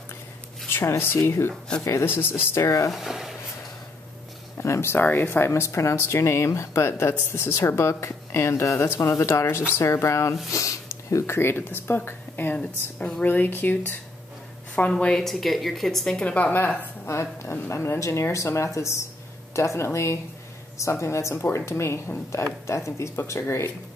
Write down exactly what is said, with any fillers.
Trying to see who. Okay, this is Estera, and I'm sorry if I mispronounced your name, but that's this is her book, and uh, that's one of the daughters of Sarah Brown, who created this book, and it's a really cute, fun way to get your kids thinking about math. I, I'm, I'm an engineer, so math is definitely something that's important to me, and I, I think these books are great.